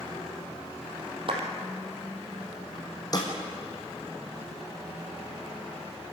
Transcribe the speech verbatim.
(no speech)